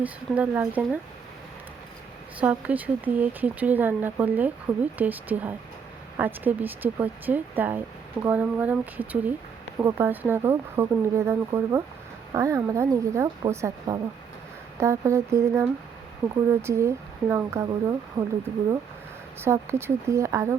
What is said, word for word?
কি সুন্দর লাগছে না? সব কিছু দিয়ে খিচুড়ি রান্না করলে খুবই টেস্টি হয়। আজকে বৃষ্টি পড়ছে, তাই গরম গরম খিচুড়ি গোপাল সোনাকেও ভোগ নিবেদন করব, আর আমরা নিজেরাও প্রসাদ পাবো। তারপরে দিয়ে দিলাম গুঁড়ো জিরে, লঙ্কা গুঁড়ো, হলুদ গুঁড়ো, সব কিছু দিয়ে আরও